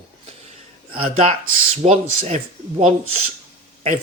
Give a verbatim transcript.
Uh, that's once ev once every